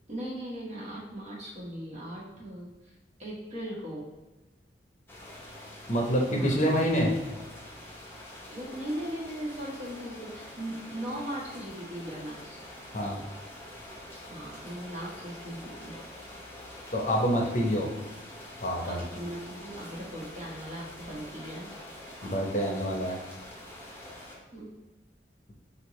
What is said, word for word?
नहीं, नहीं, नहीं, नहीं, आठ मार्च को नहीं, आठ अप्रैल को। मतलब कि पिछले महीने? नहीं, नहीं, नहीं, सॉरी, सॉरी, सॉरी, नौ मार्च को जीती थी इंडिया। हाँ हाँ, लास्ट में। तो आप मत पीजिए। बर्थडे आने वाला है।